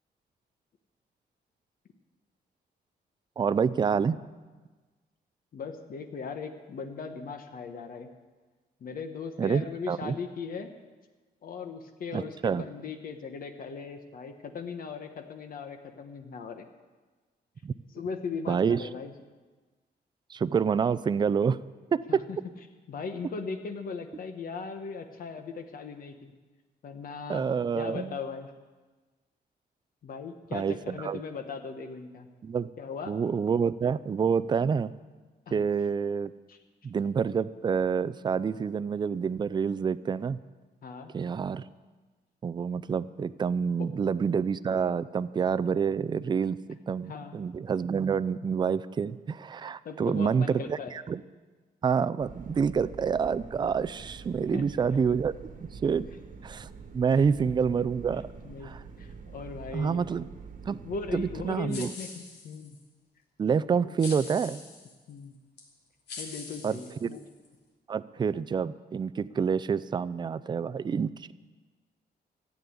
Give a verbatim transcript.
और भाई क्या हाल है। बस देखो यार, एक बंदा दिमाग खाया जा रहा है। मेरे दोस्त ने अरे यार अभी भी क्या हो गया? शादी की है। और उसके और उसके अच्छा। बंदी के झगड़े कलेश भाई खत्म ही ना हो रहे, खत्म ही ना हो रहे, खत्म ही ना हो रहे। सुबह से दिमाग खा भाई रहे भाई। शुक्र मनाओ सिंगल हो। भाई इनको देख के मेरे को लगता है कि यार अच्छा है अभी तक शादी नहीं की, वरना अ, क्या बताओ भाई। भाई क्या भाई चक्कर में साहब, तुम्हें बता दो, देखो इनका मतलब क्या हुआ। वो वो होता है वो होता है ना कि दिन भर जब अ, शादी सीजन में जब दिन भर रील्स देखते हैं ना हाँ। कि यार वो मतलब एकदम लबी डबी सा एकदम प्यार भरे रील्स एकदम हाँ, हस्बैंड और वाइफ के। सबको तो बहुत मन मन करता करता है है। कि यार, हाँ मत- दिल करता है यार काश मेरी भी शादी हो जाती। शिट, मैं ही सिंगल मरूंगा। नहीं। और हाँ भाई मतलब तब वो जब री, वो इतना रील देखने। हम्म, लेफ्ट आउट फील होता है। हम्म, नहीं बिल्कुल और सही फिर है। और फिर जब इनके क्लेशेस सामने आते हैं भाई इनकी